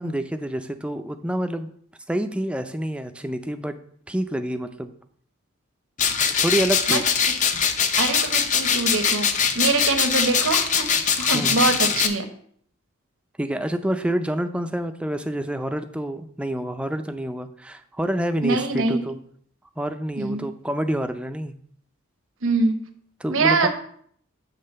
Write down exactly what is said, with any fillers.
हम देखे थे जैसे तो उतना मतलब सही थी, ऐसी नहीं है अच्छी नहीं थी बट ठीक लगी मतलब थोड़ी अलग थी। अच्छी अरे तो फिर तुम क्यों देखो, मेरे कहने पे देखो। हुँ। बहुत अच्छी है। ठीक है, अच्छा तुम्हारा फ़ेवरेट जॉनर कौन-सा है? मतलब ऐसे जैसे हॉरर तो नहीं होगा, हॉरर तो नहीं होगा। हॉरर है भी नहीं नहीं, स्प्लिट वो नहीं। तो, हॉरर नहीं है वो तो हुँ। कॉमेडी हॉरर है नहीं? हुँ। तो मेरा मतलब कौन